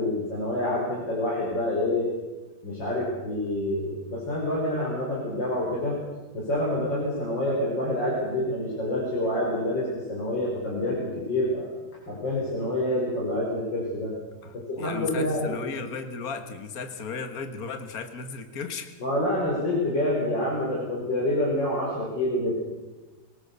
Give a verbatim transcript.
الثانويه عارف انت الواحد بقى ايه مش عارف ي... بس انا دلوقتي انا عامه في الجامعه وكده. بس انا لما دخلت الثانويه كان الواحد قاعد في البيت ما بيشتغلش وقاعد بيدرس في الثانويه، فكان بياكل كتير. حرفيا الثانويه هي اللي طلعت لي الكرش ده، بس يعني الحمد من ساعة لله. الثانوية لغاية دلوقتي من ساعة الثانوية لغاية دلوقتي مش عارف تنزل الكرش. ما لا نزلت جامد يا عم، ده أنا كنت تقريبا مية وعشرة كيلو كده.